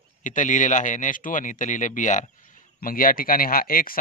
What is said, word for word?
इथं लिहिलेलं आहे एन एच टू आणि इथं लिहिलं बी आर. मग या ठिकाणी हा एक्स